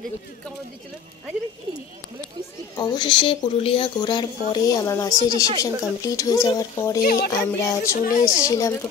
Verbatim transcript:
অবশেষে পুরুলিয়া ঘোরার পরে আমার মাসির রিসেপশন কমপ্লিট হয়ে যাওয়ার পরে আমরা চলে এসেছিলাম